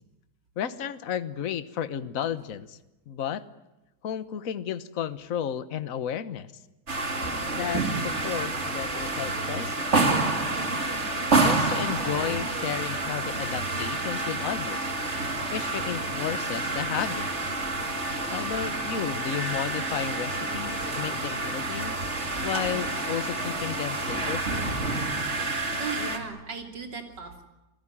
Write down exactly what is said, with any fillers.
Restaurants are great for indulgence, but home cooking gives control and awareness. That supports better health choices. I also enjoy sharing habit adaptations with others, which reinforces the habit. How about you? Do you modify recipes to make them healthier while also keeping them safer for you? Oh, yeah, I do that often.